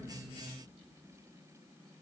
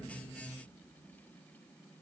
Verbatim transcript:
(no speech)